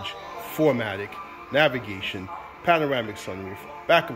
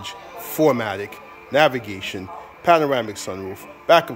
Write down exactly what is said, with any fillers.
four matic, navigation, panoramic sunroof, backup